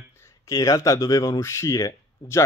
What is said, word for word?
che in realtà dovevano uscire già